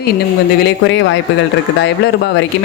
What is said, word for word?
இன்னும் வந்து விலை குறைய வாய்ப்புகள் இருக்குதா? எவ்வளோ ரூபாய் வரைக்கும்